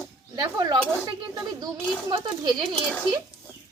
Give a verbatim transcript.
দেখো লবণটা কিন্তু আমি দু মিনিট মতো ভেজে নিয়েছি।